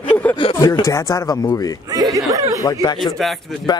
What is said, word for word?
Your dad's out of a movie. Like back to, back to the future. Back